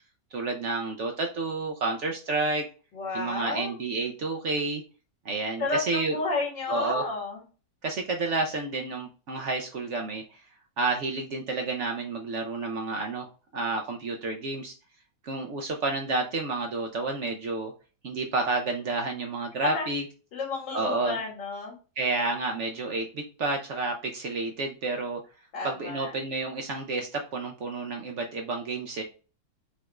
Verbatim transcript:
tulad ng Dota two, Counter Strike, yung mga Wow! N-B-A two K, ayan. Sarap ng Kasi buhay niyo. oo, kasi kadalasan din nung mga high school kami, ah, hilig din talaga namin maglaro ng mga ano, ah, computer games. Kung uso pa nun dati mga Dota one medyo hindi pa kagandahan yung mga graphic, oo. Lumang-luma 'no? Kaya nga medyo eight bit pa tsaka pixelated pero 'pag Tama. inopen mo yung isang desktop punong-puno ng iba't ibang games, eh.